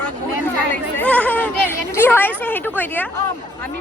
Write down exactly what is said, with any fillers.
কি হয়েছে সেইটো কৈ দিয়া। আমি